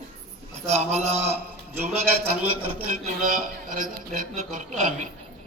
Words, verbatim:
आता आम्हाला जेवढं काय चांगलं करता येईल तेवढा करायचा प्रयत्न करतो आम्ही.